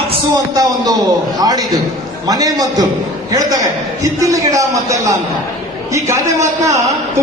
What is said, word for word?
ಅಂತ ಒಂದು ಹಾಡಿದು ಮನೆ ಮದ್ದು ಹೇಳ್ತಾರೆ, ಹಿತ್ತಲ ಗಿಡ ಮದ್ದಲ್ಲ ಅಂತ. ಈ ಗಾದೆ ಮಾತನ್ನ